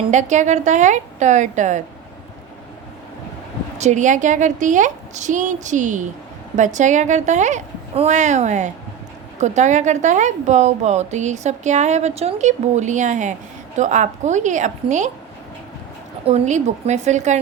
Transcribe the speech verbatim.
मेंढक क्या करता है? टर। चिड़िया क्या करती है? ची ची। बच्चा क्या करता है? ओए ओए। कुत्ता क्या करता है? बौ बौ। तो ये सब क्या है बच्चों? उनकी बोलियां हैं। तो आपको ये अपने ओनली बुक में फिल करना